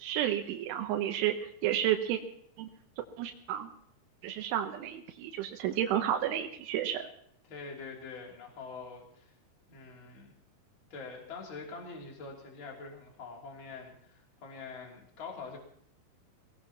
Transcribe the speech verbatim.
市里比，然后你是也是偏中上或者是上的那一批，就是成绩很好的那一批学生。对对对，然后嗯，对，当时刚进去的时候成绩还不是很好，后面后面高考是